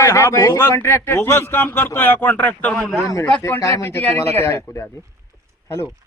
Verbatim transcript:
हा bogus bogus काम करतोय हा कॉन्ट्रॅक्टर म्हणून. हॅलो